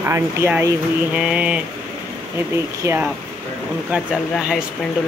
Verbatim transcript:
Aunty आई हुई हैं, ये देखिए आप, उनका चल रहा है स्पेंडुलम।